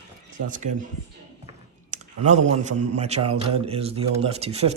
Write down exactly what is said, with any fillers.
So that's good. Another one from my childhood is the old F two fifty.